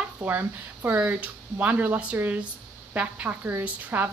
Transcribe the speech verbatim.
platform for wanderlusters, backpackers, travelers,